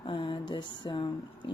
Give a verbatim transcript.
uh, this um,